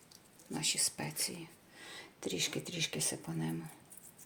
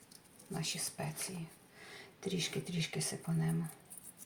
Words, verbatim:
наші спеції. Трішки-трішки сипанемо.